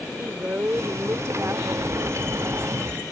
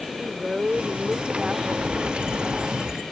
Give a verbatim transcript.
The road leads about